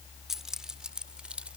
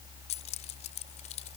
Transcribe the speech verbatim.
(no speech)